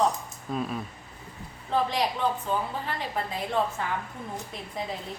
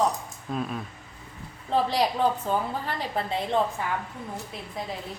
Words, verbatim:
อืมอืมรอบแรกรอบสองว่าท่านในปันไดรอบสามผู้หนูเต็มใส่ได้เลย